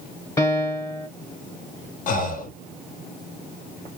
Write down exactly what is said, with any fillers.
(no speech)